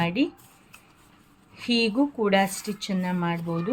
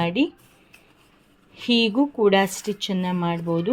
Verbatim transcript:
ಮಾಡಿ ಹೀಗೂ ಕೂಡ ಸ್ಟಿಚ್ಚನ್ನು ಮಾಡ್ಬೋದು.